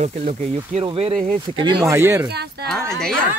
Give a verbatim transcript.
Lo que, lo que yo quiero ver es ese que vimos ayer. Ah, el de ayer.